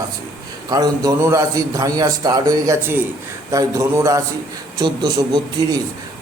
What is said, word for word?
আছে, কারণ ধনুরাশির ধাইয়া স্টার্ট হয়ে গেছে। তাই ধনুরাশি চোদ্দোশো বত্রিশ